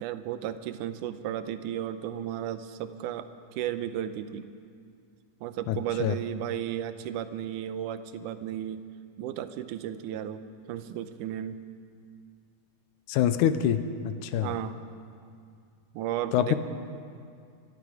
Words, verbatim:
यार बहुत अच्छी संस्कृत पढ़ाती थी और तो हमारा सबका केयर भी करती थी। और सबको अच्छा। बताती थी भाई ये अच्छी बात नहीं है, वो अच्छी बात नहीं है। बहुत अच्छी टीचर थी यार वो, संस्कृत की मैम। संस्कृत की। अच्छा। हाँ। और तो तो आपने देख,